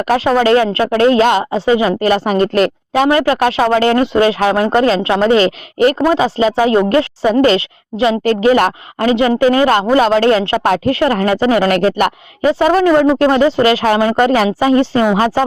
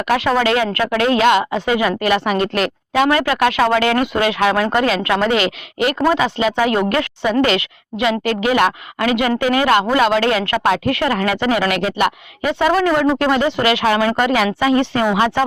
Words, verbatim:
प्रकाश आवाडे यांच्याकडे या असे जनतेला सांगितले। त्यामुळे प्रकाश आवाडे आणि सुरेश हाळवणकर यांच्यामध्ये एकमत असल्याचा योग्य संदेश जनतेत गेला आणि जनतेने राहुल आवाडे यांच्या पाठीशी राहण्याचा निर्णय घेतला। या सर्व निवडणुकीमध्ये सुरेश हाळवणकर यांचाही सिंहाचा